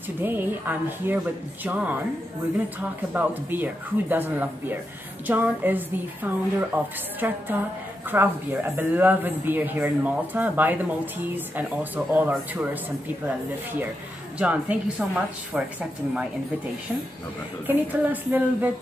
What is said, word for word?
Today I'm here with John. We're gonna talk about beer. Who doesn't love beer? John is the founder of Stretta Craft Beer, a beloved beer here in Malta by the Maltese and also all our tourists and people that live here. John, thank you so much for accepting my invitation. No, Can you tell us a little bit